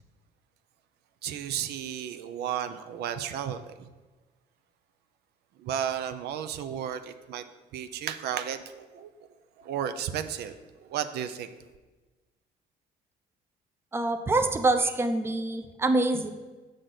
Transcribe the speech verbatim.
to see one while traveling. But I'm also worried it might be too crowded or expensive. What do you think? Uh, festivals can be amazing,